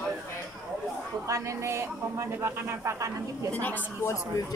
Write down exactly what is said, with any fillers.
Bukan nenek pemandai pakanan-pakanan itu biasanya. The next sports move